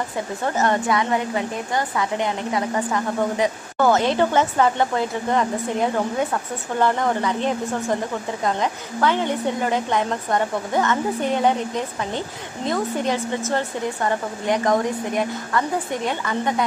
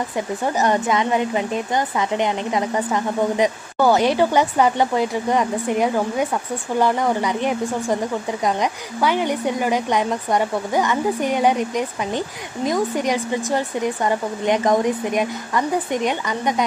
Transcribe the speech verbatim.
Episode January டுவெண்ட்டியத் Saturday அன்னைக்கு telecast ஆக போகுது. இப்போ எயிட் ஓ கிளாக் ஸ்லாட்டில் போயிட்டுருக்கு அந்த சீரியல். ரொம்பவே சக்ஸஸ்ஃபுல்லான ஒரு நிறைய எபிசோட்ஸ் வந்து கொடுத்துருக்காங்க. ஃபைனலி சீரியலோட கிளைமேக்ஸ் வரப்போகுது. அந்த சீரியலை ரிப்ளேஸ் பண்ணி நியூ சீரியல் ஸ்பிரிச்சுவல் சீரியல்ஸ் வரப்போகுது இல்லையா, கௌரி சீரியல். அந்த சீரியல் அந்த